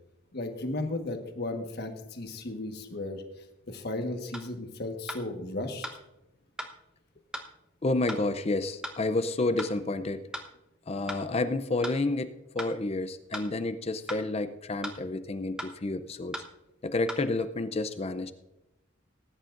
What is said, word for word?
Like, remember that one fantasy series where the final season felt so rushed? Oh my gosh, yes. I was so disappointed. Uh, I've been following it for years, and then it just felt like crammed everything into few episodes. The character development just vanished.